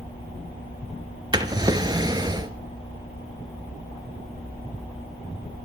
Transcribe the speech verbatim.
(no speech)